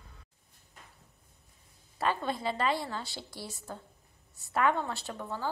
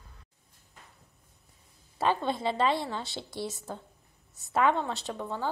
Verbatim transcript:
Так виглядає наше тісто. Ставимо, щоб воно